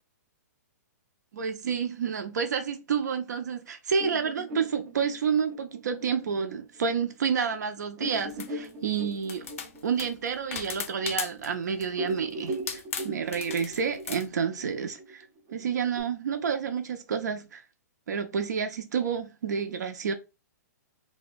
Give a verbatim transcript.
Pues sí, no, pues así estuvo entonces. Sí, la verdad, pues, fu- pues fue muy poquito tiempo. Fue, fui nada más dos días y un día entero y el otro día a mediodía me, me regresé. Entonces, pues sí, ya no, no puedo hacer muchas cosas, pero pues sí, así estuvo de gracioso.